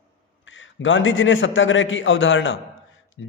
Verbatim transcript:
गांधी जी ने सत्याग्रह की अवधारणा